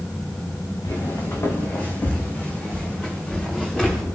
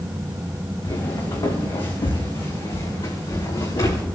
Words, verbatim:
(no speech)